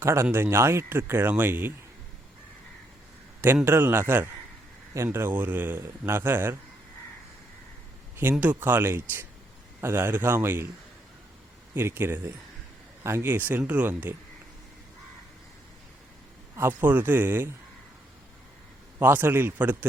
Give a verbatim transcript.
கடந்த ஞாயிற்றுக்கிழமை தென்றல் நகர் என்ற ஒரு நகர் ஹிந்து காலேஜ் அது அருகாமையில் இருக்கிறது. அங்கே சென்று வந்தேன். அப்பொழுது வாசலில் படுத்து